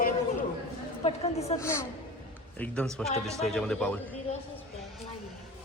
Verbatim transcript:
पटकन दिसत नाही, एकदम स्पष्ट दिसतो याच्यामध्ये पाऊल.